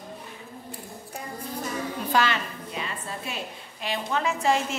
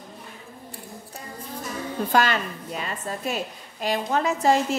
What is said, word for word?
Fun. Yes. Okay. And what letter it is?